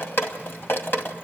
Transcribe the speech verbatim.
(no speech)